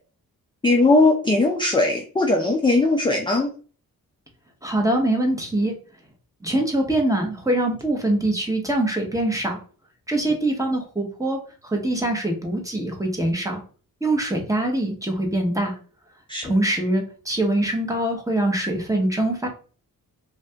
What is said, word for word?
比如饮用水或者农田用水吗？好的，没问题。全球变暖会让部分地区降水变少，这些地方的湖泊和地下水补给会减少，用水压力就会变大。同是，时，气温升高会让水分蒸发，